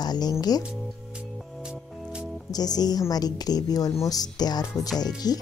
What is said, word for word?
डालेंगे। जैसे ही हमारी ग्रेवी ऑलमोस्ट तैयार हो जाएगी